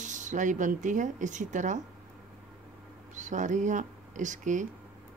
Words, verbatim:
सिलाई बनती है। इसी तरह साड़ियाँ इसके